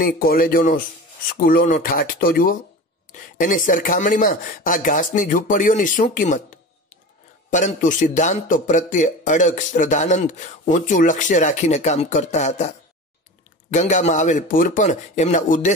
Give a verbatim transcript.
કોલેજોનો સ્કૂલોનો ઠાઠ તો જુઓ, એની સરખામણીમાં આ ઘાસની ઝૂંપડીઓની શું કિંમત? પરંતુ સિદ્ધાંતો પ્રત્યે અડગ શ્રદ્ધાનંદ ઊંચું લક્ષ્ય રાખીને કામ કરતા હતા. ગંગામાં આવેલ પૂર પણ એમના ઉદ્દેશ